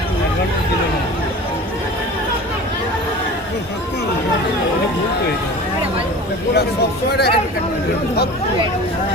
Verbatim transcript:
সবসময়